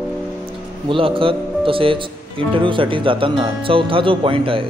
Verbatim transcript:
मुलाखत तसेच इंटरव्ह्यूसाठी जाताना चौथा जो पॉईंट आहे